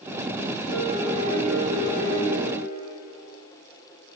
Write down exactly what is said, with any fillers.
(no speech)